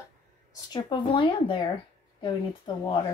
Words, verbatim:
strip of land there going into the water.